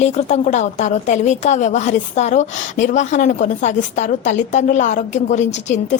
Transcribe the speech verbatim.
సఫలీకృతం కూడా అవుతారు. తెలివిగా వ్యవహరిస్తారు, నిర్వహణను కొనసాగిస్తారు. తల్లిదండ్రుల ఆరోగ్యం గురించి చింతిస్తారు.